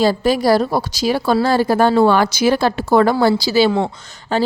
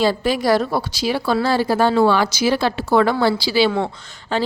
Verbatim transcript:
మీ అత్తయ్య గారు ఒక చీర కొన్నారు కదా, నువ్వు ఆ చీర కట్టుకోవడం మంచిదేమో అని